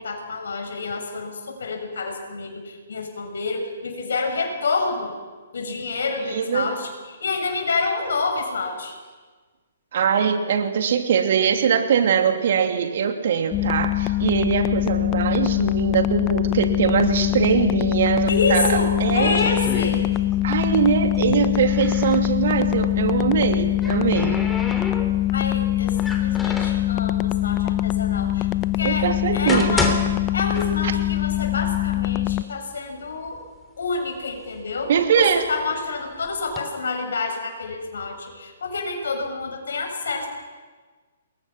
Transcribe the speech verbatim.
contato com a loja e elas foram super educadas comigo, me responderam, me fizeram retorno do dinheiro do esmalte e ainda me deram um novo esmalte. Ai, é muita chiqueza. E esse da Penélope aí eu tenho, tá? E ele é a coisa mais linda do mundo, que ele tem umas estrelinhas. Isso, tá? É esse. Ai, ele é, ele é perfeição demais. Eu, eu amei, amei. Ai, eu simplesmente amo o esmalte artesanal. Porque é, é, é um esmalte que você basicamente está sendo única, entendeu? Você está mostrando toda a sua personalidade naquele esmalte. Porque nem todo mundo tem acesso